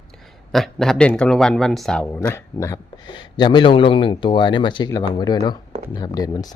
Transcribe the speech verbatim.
นะนะครับเด่นกำลังวันวันเสาร์นะนะครับยังไม่ลงลงหนึ่งตัวเนี่ยมาเช็คระวังไว้ด้วยเนาะนะครับเด่นวัน